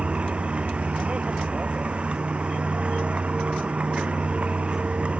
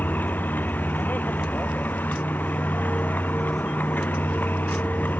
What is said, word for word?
(no speech)